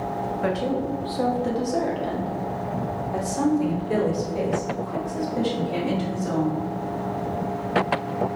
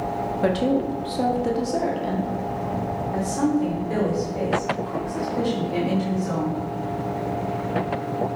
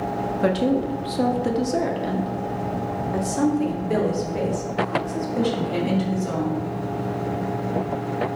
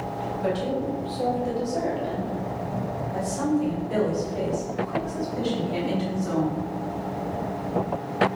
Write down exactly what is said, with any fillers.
But you served the dessert, and at something in Billy's face, a quick suspicion came into his own.